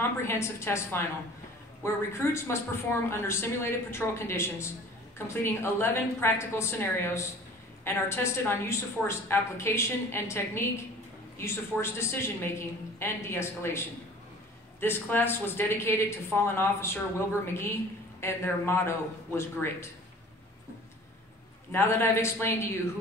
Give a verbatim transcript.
comprehensive test final, where recruits must perform under simulated patrol conditions, completing eleven practical scenarios, and are tested on use of force application and technique, use of force decision-making, and de-escalation. This class was dedicated to fallen officer Wilbur McGee, and their motto was grit. Now that I've explained to you who